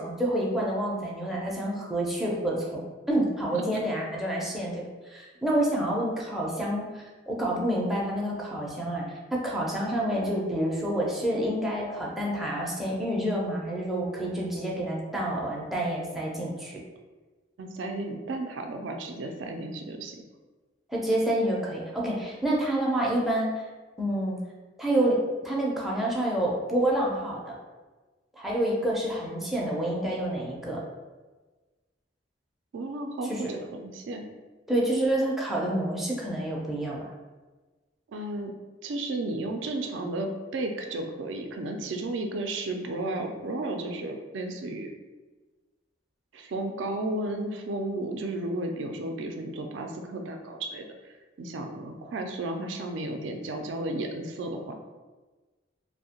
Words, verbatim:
最后一罐的旺仔牛奶，它将何去何从？嗯，好，我今天等下就来试验这个。那我想要问烤箱，我搞不明白它那个烤箱啊，它烤箱上面就比如说我是应该烤蛋挞要先预热吗？还是说我可以就直接给它蛋完蛋液塞进去？那塞进蛋挞的话，直接塞进去就行。它直接塞进去就可以。OK， 那它的话一般，嗯，它有它那个烤箱上有波浪号的，还有一个是横线的，我应该用哪一个？波浪号或者横线？对，就是说它烤的模式可能有不一样吧。嗯，就是你用正常的 bake 就可以，可能其中一个是 broil，broil 就是类似于风高温风炉，就是如果比如说，比如说你做巴斯克蛋糕之类的，你想快速让它上面有点焦焦的颜色的话，